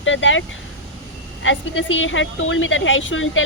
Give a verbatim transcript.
After that, as because he had told me that I shouldn't tell